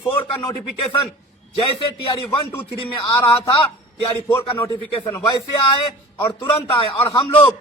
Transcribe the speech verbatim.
four का notification जैसे TRE one two three में आ रहा था, टीआरई फोर का नोटिफिकेशन वैसे आए और तुरंत आए और हम लोग